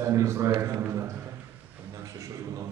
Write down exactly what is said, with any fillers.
Проектами.